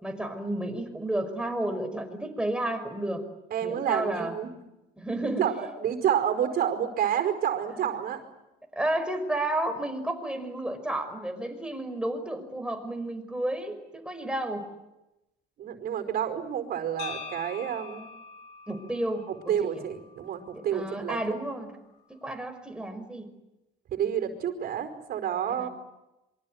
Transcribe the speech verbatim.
Mà chọn Mỹ cũng được, tha hồ lựa chọn, chị thích lấy ai cũng được, Em miễn cứ sao làm là em đi chợ đi chợ mua chợ mua cá hết chọn em chọn á. ơ, chứ sao, mình có quyền mình lựa chọn để đến khi mình đối tượng phù hợp mình mình cưới, chứ có gì đâu. Nhưng mà cái đó cũng không phải là cái um, Mục tiêu mục của tiêu của chị. chị. Đúng rồi, mục tiêu của chị Ờ, là à đúng rồi, thế qua đó chị làm gì? thì đi du lịch trước đã, sau đó À,